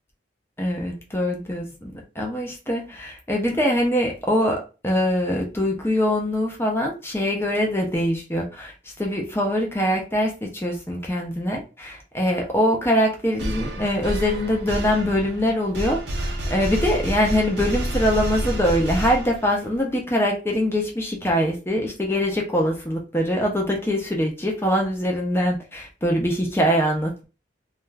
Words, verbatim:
Evet, doğru diyorsun. Ama işte e, bir de hani o e, duygu yoğunluğu falan şeye göre de değişiyor. İşte bir favori karakter seçiyorsun kendine. E, o karakterin e, özelinde dönen bölümler oluyor. E, bir de yani hani bölüm sıralaması da öyle. Her defasında bir karakterin geçmiş hikayesi, işte gelecek olasılıkları, adadaki süreci falan üzerinden böyle bir hikaye anlatıyor.